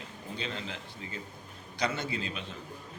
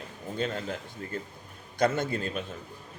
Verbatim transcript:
Mungkin ada sedikit karena gini Pak Santi.